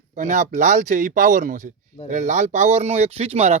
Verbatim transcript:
અને આ લાલ છે એ પાવરનો છે. એટલે લાલ પાવરનો એક સ્વિચમાં રાખ